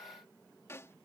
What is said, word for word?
(no speech)